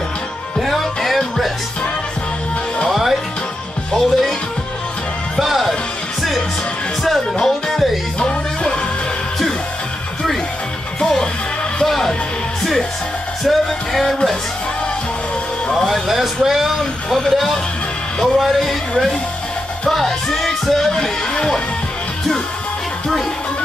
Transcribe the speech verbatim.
Down and rest. All right. Hold eight. Five, six, seven. Hold it eight. Hold it one, two, three, four, five, six, seven, and rest. All right. Last round. Pump it out. Low right eight. You ready? Five, six, seven, eight. One, two, three.